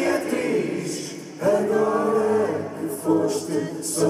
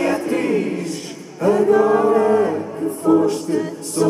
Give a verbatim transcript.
Beatriz, agora que foste